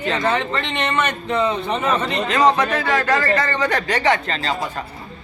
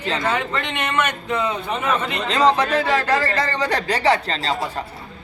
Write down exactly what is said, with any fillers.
ઝાડ પડીને એમાં સોનો ખરીદ એમાં બધા ડાયરેક્ટ ડાયરેક્ટ બધા ભેગા થયા ને આ પાછા